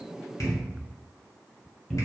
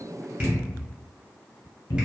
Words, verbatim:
(no speech)